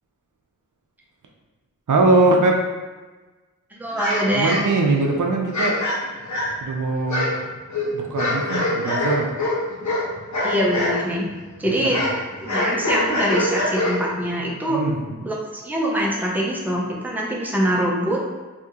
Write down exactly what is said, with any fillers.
Halo, Feb. Halo, ayo Gimana nih, Den. minggu depan kan kita udah mau buka puasa nih, bazar. Iya bener nih. Jadi kemarin sih aku udah riset sih tempatnya. Itu Hmm. lokasinya lumayan strategis loh. Kita nanti bisa naruh booth